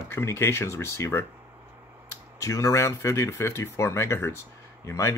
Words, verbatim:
communications receiver, tune around fifty to fifty-four megahertz. You might